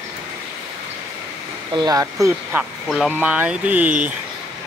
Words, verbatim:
ตลาดพืชผักผลไม้ที่